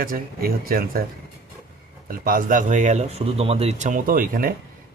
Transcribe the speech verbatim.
ঠিক আছে, এই হচ্ছে অ্যান্সার। তাহলে পাঁচ দাগ হয়ে গেল। শুধু তোমাদের ইচ্ছা মতো এখানে